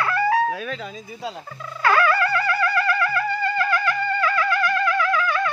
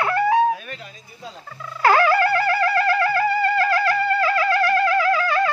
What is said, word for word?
(no speech)